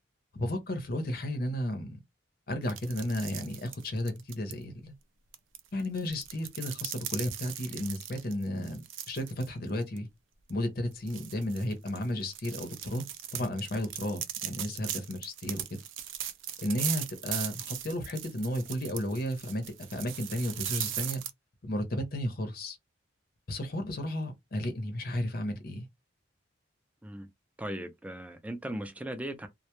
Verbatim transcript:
بافكّر في الوقت الحالي إن أنا أرجع كده إن أنا يعني آخُد شهادة جديدة زي ال يعني ماجستير كده خاصة بالكلية بتاعتي، لإن سمعت إن الشركة فاتحة دلوقتي لمدة ثلاث سنين قدّام اللي هيبقى معاه ماجستير أو دكتوراه، طبعًا أنا مش معايا دكتوراه، يعني لسه هابدأ في ماجستير وكده، إن هي هتبقى حاطّة له في حتّة إن هو يكون ليه أولوية في أماك في أماكن تانية وpositions تانية بمرتبات تانية خالص، بس الحوار بصراحة قالقني مش عارف أعمل إيه. إمم. طيب آه، أنت المشكلة ديّة